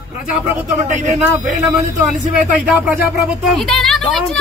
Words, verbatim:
ప్రజాప్రభుత్వం అంటే ఇదేనా? వేల మందితో అణిసివేత ఇదా ప్రజాప్రభుత్వం?